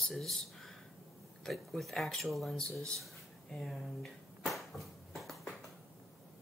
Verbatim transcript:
lenses, like with actual lenses, and